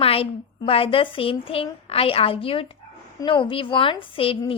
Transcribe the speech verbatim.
might buy the same thing, I argued. No, we won't, said Neil.